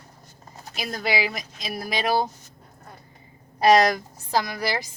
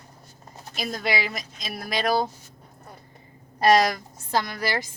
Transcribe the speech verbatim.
in the very in the middle of some of their